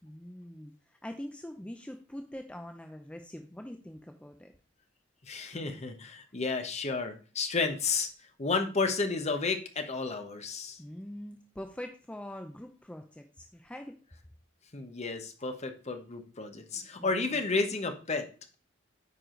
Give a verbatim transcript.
Mm, I think so. We should put that on our resume. What do you think about it? Yeah, sure. Strengths. One person is awake at all hours. Mm, perfect for group projects, right? Yes, perfect for group projects. Or even raising a pet.